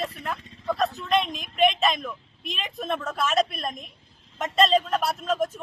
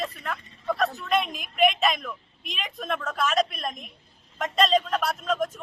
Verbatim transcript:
ఒక స్టూడెంట్ ని ప్రేయర్ టైంలో పీరియడ్స్ ఉన్నప్పుడు ఒక ఆడపిల్లని బట్టలు లేకుండా బాత్రూమ్ లోకి వచ్చి